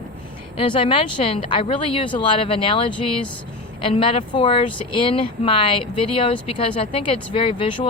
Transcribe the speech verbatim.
And as I mentioned, I really use a lot of analogies and metaphors in my videos because I think it's very visual.